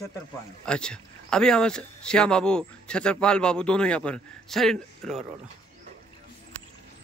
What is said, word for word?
छतरपाल। अच्छा, अभी हम श्याम बाबू, छतरपाल बाबू दोनों यहाँ पर। सर रो रो रो